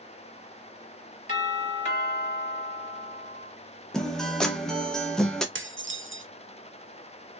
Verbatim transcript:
(no speech)